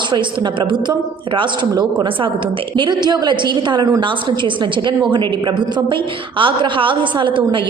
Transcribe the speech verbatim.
ఆశ్రయిస్తున్న ప్రభుత్వం రాష్ట్రంలో కొనసాగుతుంది. నిరుద్యోగుల జీవితాలను నాశనం చేసిన జగన్మోహన్ రెడ్డి ప్రభుత్వంపై ఆగ్రహ ఆవేశాలతో ఉన్న